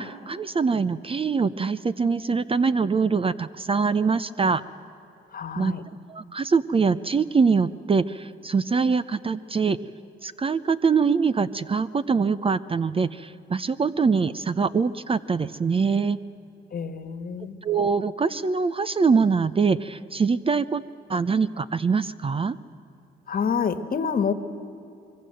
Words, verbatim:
神様への敬意を大切にするためのルールがたくさんありました。また、はい。家族や地域によって素材や形、使い方の意味が違うこともよくあったので、場所ごとに差が大きかったですね。えええ。と、昔のお箸のマナーで知りたいことは何かありますか？はい。今も